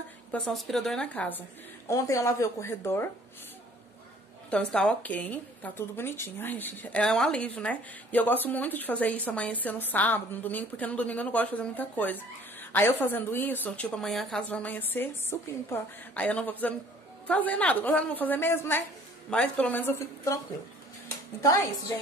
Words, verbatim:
Passar um aspirador na casa. Ontem eu lavei o corredor. Então está ok. Tá tudo bonitinho. Ai, gente, é um alívio, né? E eu gosto muito de fazer isso amanhecer no sábado, no domingo, porque no domingo eu não gosto de fazer muita coisa. Aí eu fazendo isso, tipo, amanhã a casa vai amanhecer super limpa. Aí eu não vou precisar fazer nada. Eu não vou fazer mesmo, né? Mas pelo menos eu fico tranquilo. Então é isso, gente.